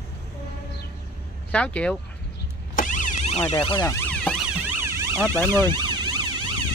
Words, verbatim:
sáu triệu. Ngoài đẹp quá nha. Ếch bảy mươi.